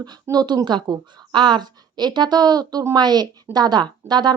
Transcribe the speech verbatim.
নতুন কাকু। আর এটা তো তোর মায়ের দাদা, দাদার